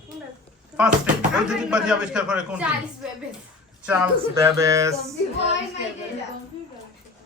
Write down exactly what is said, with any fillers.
First time বৈদ্যুতিক বাতি আবিষ্কার করে কোনটি? Charles Babbage. Charles Babbage.